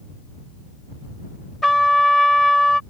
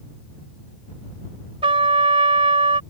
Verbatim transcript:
(no speech)